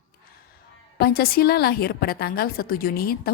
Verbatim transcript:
Pancasila lahir pada tanggal satu Juni tahun